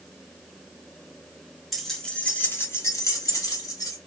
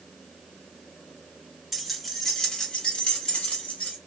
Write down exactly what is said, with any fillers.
(no speech)